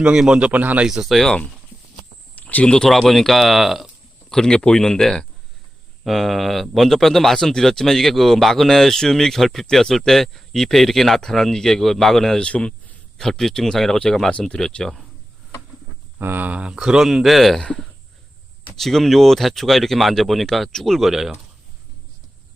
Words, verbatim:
명이 먼저 번에 하나 있었어요. 지금도 돌아보니까 그런 게 보이는데, 어, 먼저 번도 말씀드렸지만 이게 그 마그네슘이 결핍되었을 때 잎에 이렇게 나타나는 이게 그 마그네슘 결핍 증상이라고 제가 말씀드렸죠. 아, 그런데 지금 요 대추가 이렇게 만져보니까 쭈글거려요.